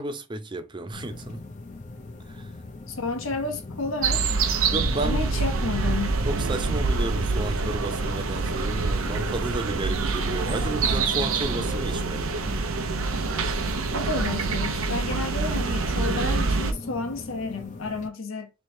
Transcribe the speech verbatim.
Chagos peki yapıyor muydun? Soğan çorbası kolay. Yok ben hiç yapmadım. Çok saçma buluyorum soğan çorbasını nedense. Ben tadı da bir garip geliyor. Hadi ben soğan çorbasını içmiyorum. Ben genelde hani çorbaların içinde soğanı severim. Aromatize